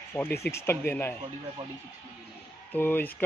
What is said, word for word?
Forty six तक देना है। फोर्टी फाइव फोर्टी सिक्स में तो इसका